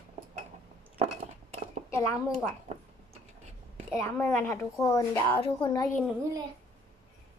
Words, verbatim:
เดี๋ยวล้างมือก่อนเดี๋ยวล้างมือกันค่ะทุกคนเดี๋ยวทุกคนก็ยืนอย่างนี้เลย